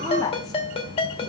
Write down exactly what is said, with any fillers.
Convex.